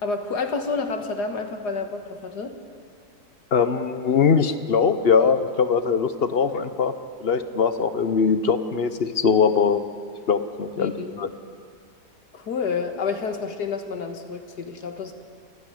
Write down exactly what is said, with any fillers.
Aber einfach so nach Amsterdam, einfach weil er Bock drauf hatte? Ähm, ich glaube, ja. Ich glaube, er hatte Lust darauf einfach. Vielleicht war es auch irgendwie jobmäßig so, aber ich glaube nicht. Mhm. Cool. Aber ich kann es verstehen, dass man dann zurückzieht. Ich glaube, das